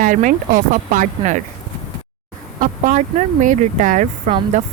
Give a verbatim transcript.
Retirement of a partner. A partner may retire from the